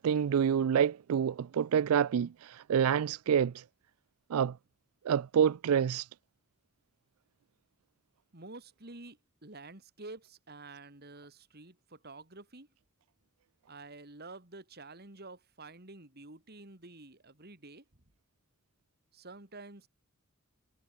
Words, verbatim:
thing do you like to uh, photography, landscapes, uh, a portrait? Mostly landscapes and uh, street photography. I love the challenge of finding beauty in the everyday. Sometimes